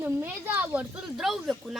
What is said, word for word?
मेजा वर्तून द्रव्य कुणा